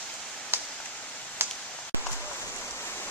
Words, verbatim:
(no speech)